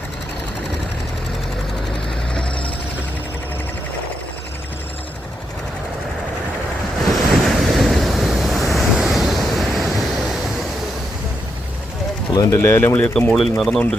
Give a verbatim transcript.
അതിൻ്റെ ലേലവിളിയൊക്കെ മുകളിൽ നടന്നുകൊണ്ടിരിക്കും.